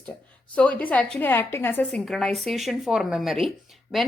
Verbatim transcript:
So it is actually acting as a synchronization for memory. When